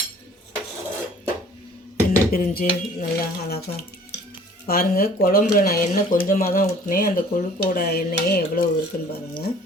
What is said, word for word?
எண்ணெய் பிரிஞ்சு நல்லா அழகாக பாருங்கள். குழம்புல நான் எண்ணெய் கொஞ்சமாக தான் ஊற்றினேன். அந்த கொழுப்போட எண்ணெயே எவ்வளோ இருக்குன்னு பாருங்கள்.